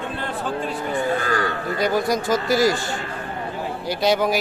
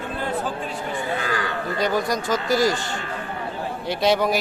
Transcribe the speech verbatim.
দুইটাই বলছেন ছত্রিশ, এটা এবং